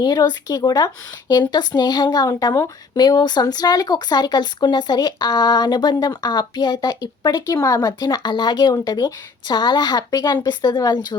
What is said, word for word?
ఈ రోజుకి కూడా ఎంతో స్నేహంగా ఉంటాము. మేము సంవత్సరాలకు ఒకసారి కలుసుకున్నా సరే ఆ అనుబంధం, ఆ ఆప్యాయత ఇప్పటికీ మా మధ్యన అలాగే ఉంటుంది. చాలా హ్యాపీగా అనిపిస్తుంది వాళ్ళని చూ